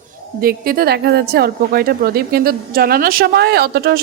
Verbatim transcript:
দেখতে তো দেখা যাচ্ছে অল্প কয়টা প্রদীপ, কিন্তু জ্বালানোর সময় অতটা